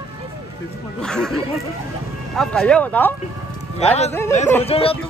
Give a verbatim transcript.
आप खाइए बताओ। मैं सोचो